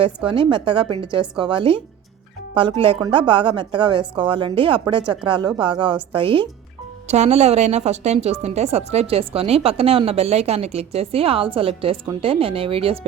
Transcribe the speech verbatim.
వేసుకొని మెత్తగా పిండి చేసుకోవాలి. పలుకు లేకుండా బాగా మెత్తగా వేసుకోవాలండి. అప్పుడే చక్రాలు బాగా వస్తాయి. ఛానల్ ఎవరైనా ఫస్ట్ టైం చూస్తుంటే సబ్స్క్రైబ్ చేసుకొని పక్కనే ఉన్న బెల్ ఐకాన్ని క్లిక్ చేసి ఆల్ సెలెక్ట్ చేసుకుంటే నేను ఏ వీడియోస్